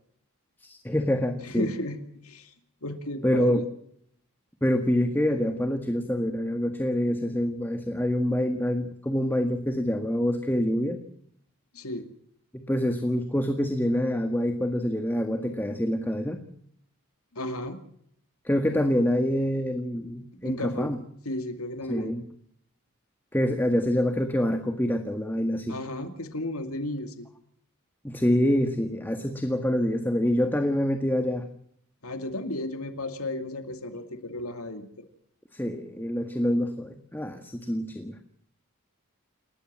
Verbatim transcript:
Sí, Porque pero, igual, pero pille que allá para los chinos también hay algo chévere, y es ese, ese- hay un baile, hay como un baile que se llama Bosque de Lluvia, sí, y pues es un coso que se llena de agua y cuando se llena de agua te cae así en la cabeza. ajá, Creo que también hay en, en en Cafam, Cafam, sí, sí, creo que también hay. sí, que es- allá se llama creo que barco pirata, una vaina así. Ajá, que es como más de niños, sí. Sí, sí, a ese chiva para los días también, y yo también me he metido allá. Ah, yo también, yo me parcho ahí, uno se acuesta un ratico relajadito. Sí, y los chinos no joden. Ah, eso es un chimba.